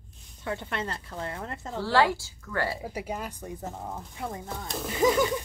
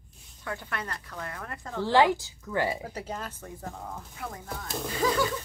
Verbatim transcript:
It's hard to find that color. I wonder if that'll light go gray with the gas leads and all. Probably not.